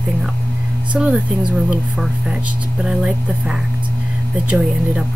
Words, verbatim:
thing up. Some of the things were a little far-fetched, but I liked the fact that Joey ended up